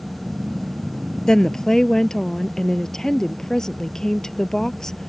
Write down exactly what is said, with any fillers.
Then the play went on, and an attendant presently came to the box,